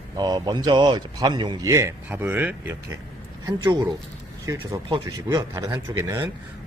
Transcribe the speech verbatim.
어, 먼저 이제 밥 용기에 밥을 이렇게 한쪽으로 치우쳐서 퍼주시고요. 다른 한쪽에는